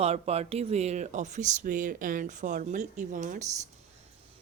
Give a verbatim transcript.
for party wear, office wear, and formal events.